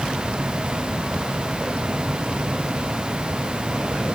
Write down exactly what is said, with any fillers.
(no speech)